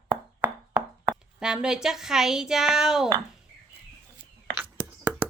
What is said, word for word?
ตามด้วยจะไข่เจ้า